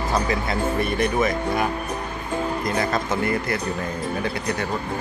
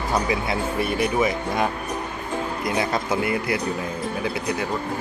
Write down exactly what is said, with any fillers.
ทำเป็นแฮนด์ฟรีได้ด้วยนะฮะทีนะครับตอนนี้เทศอยู่ในไม่ได้เป็นเทศในรถ